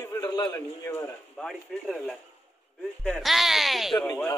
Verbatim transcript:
ஃபில்டர்லாம் இல்ல, நீங்க வேற பாடி ஃபில்டர் இல்ல, ஃபில்டர் ஃபில்டர்.